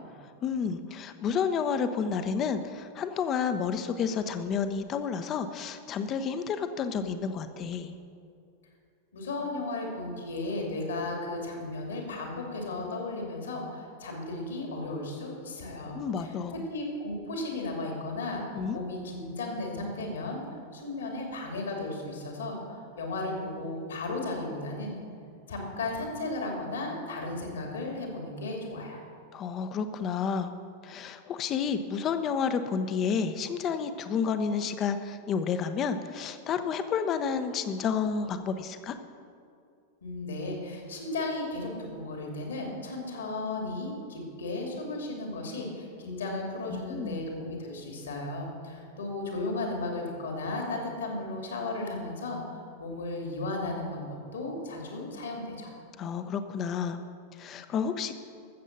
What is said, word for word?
음, 무서운 영화를 본 날에는 한동안 머릿속에서 장면이 떠올라서 잠들기 힘들었던 적이 있는 것 같아. 무서운 영화를 본 뒤에 뇌가 그 장면을 반복해서 떠올리면서 잠들기 어려울 수 있어요. 음, 맞아. 특히 공포심이 남아 있거나 음? 몸이 긴장된 상태면 숙면에 방해가 될 수 있어서 영화를 보고 바로 자기보다는 잠깐 산책을 하거나 다른 생각을 해보는 게 좋아요. 어, 그렇구나. 혹시 무서운 영화를 본 뒤에 심장이 두근거리는 시간이 오래가면 따로 해볼 만한 진정 방법이 있을까? 음, 네. 심장이 계속 두근거릴 때는 천천히 깊게 숨을 쉬는 것이 긴장을 풀어주는 데 음. 도움이 될 수 있어요. 또 조용한 음악을 듣거나 따뜻한 물로 샤워를 하면서 몸을 이완하는 방법도 자주 사용되죠. 어, 그렇구나. 그럼 혹시